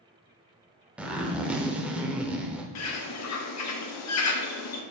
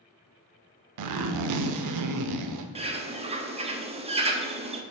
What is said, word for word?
(no speech)